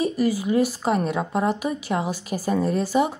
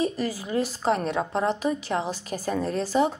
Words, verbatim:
Üzlü skaner aparatı, kağız kəsən rezak,